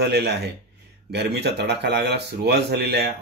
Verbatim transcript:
झालेला आहे. गरमीचा तडाखा लागायला सुरुवात झालेली आहे.